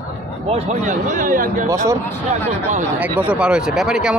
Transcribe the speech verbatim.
বছর এক বছর পার হয়েছে। ব্যাপারী কেমন